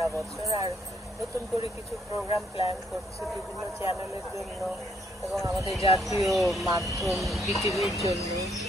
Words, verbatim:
বছর আর নতুন করে কিছু প্রোগ্রাম প্ল্যান করছি বিভিন্ন চ্যানেলের জন্য এবং আমাদের জাতীয় মাধ্যম বিটিভির জন্য।